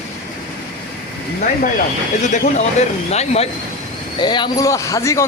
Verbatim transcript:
নাইম ভাই আম, এই যে দেখুন আমাদের নাইম ভাই, এই আমগুলো হাজীগঞ্জ